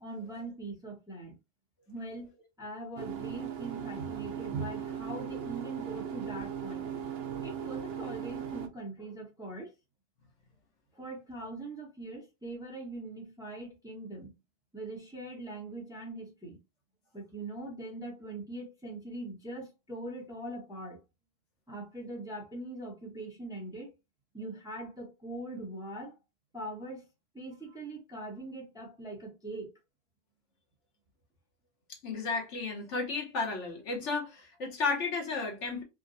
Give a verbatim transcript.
on one piece of land. Well, I have always been fascinated by how they even got to that point. It wasn't always two countries, of course. For thousands of years, they were a unified kingdom with a shared language and history. But you know, then the twentieth century just tore it all apart. After the Japanese occupation ended, you had the Cold War powers basically carving it up like a cake. Exactly, and thirtieth parallel. It's a it started as a temp